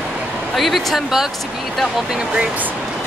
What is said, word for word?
I'll give you ten bucks if you eat that whole thing of grapes.